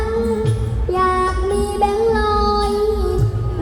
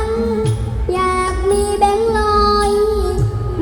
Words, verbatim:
อยากมีแบงค์ร้อย